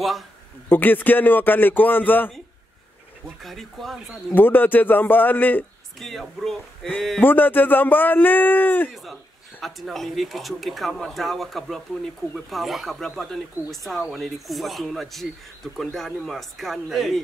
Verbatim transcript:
Ukisikia ni wakali kwanza. Wakali kwanza ni Buda cheza mbali. Sikia bro. Eh. Buda cheza mbali. Ati na miriki chuki kama dawa kabla puni kuwe pawa kabla bado ni kuwe sawa nilikuwa tuna G tuko ndani maskani na